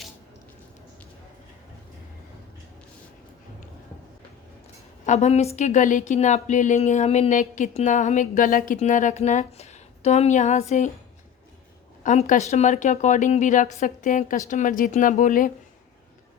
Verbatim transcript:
अब हम इसके गले की नाप ले लेंगे। हमें नेक कितना, हमें गला कितना रखना है, तो हम यहाँ से हम कस्टमर के अकॉर्डिंग भी रख सकते हैं, कस्टमर जितना बोले।